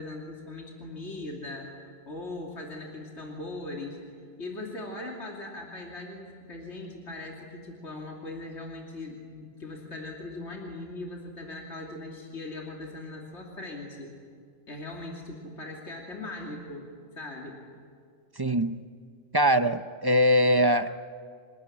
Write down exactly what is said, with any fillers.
principalmente comida, ou fazendo aqueles tambores. E aí você olha a paisa- a paisagem e fica, gente, parece que tipo, é uma coisa realmente que você está dentro de um anime e você está vendo aquela dinastia ali acontecendo na sua frente. É realmente, tipo, parece que é até mágico, sabe? Sim. Cara, é.